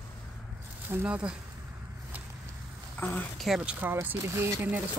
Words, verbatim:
Another uh, cabbage collar. See the head in there? That's